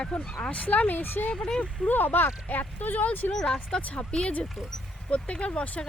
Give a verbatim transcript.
এখন আসলাম, এসে মানে পুরো অবাক, এত জল ছিল রাস্তা ছাপিয়ে যেত প্রত্যেকবার বর্ষাকাল